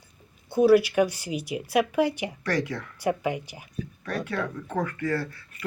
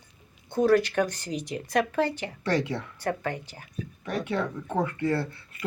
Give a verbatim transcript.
курочка в світі. Це Петя? Петя. Це Петя. Петя Ото. Коштує